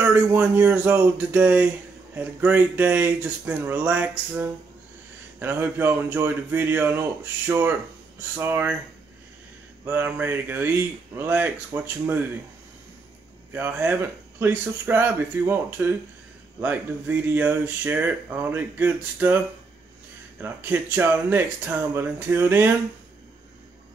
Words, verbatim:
thirty-one years old today. Had a great day, just been relaxing. And I hope y'all enjoyed the video. I know it was short, sorry. But I'm ready to go eat, relax, watch a movie. If y'all haven't, please subscribe if you want to. Like the video, share it, all that good stuff. And I'll catch y'all the next time. But until then,